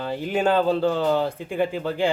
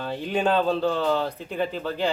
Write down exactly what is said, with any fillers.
ಇಲ್ಲಿನ ಒಂದು ಸ್ಥಿತಿಗತಿ ಬಗ್ಗೆ